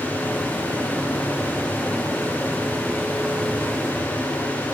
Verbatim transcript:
(no speech)